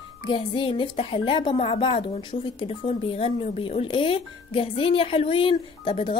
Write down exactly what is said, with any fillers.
جاهزين نفتح اللعبة مع بعض ونشوف التليفون بيغني وبيقول ايه؟ جاهزين يا حلوين؟ طب